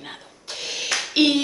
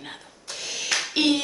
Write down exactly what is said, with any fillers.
Y